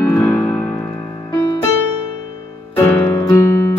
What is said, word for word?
(no speech)